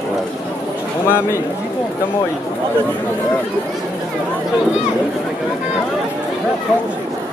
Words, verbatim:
Umami, Tamoy.